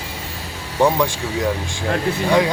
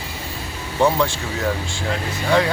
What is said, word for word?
bambaşka bir yermiş yani. Her,